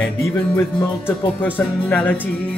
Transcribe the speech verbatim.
And even with multiple personalities,